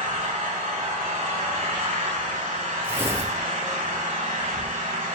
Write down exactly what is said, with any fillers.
(no speech)